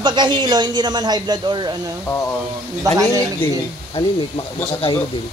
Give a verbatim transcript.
Pagkahilo, hindi naman high blood or ano. Oo. Anemic din. Anemic, makakahilo din.